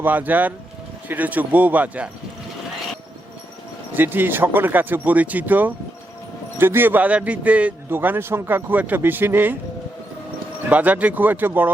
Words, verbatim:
বাজার সেটা হচ্ছে বউ বাজার, যেটি সকলের কাছে পরিচিত। যদিও বাজারটিতে দোকানের সংখ্যা খুব একটা বেশি নেই, বাজারটি খুব একটা বড়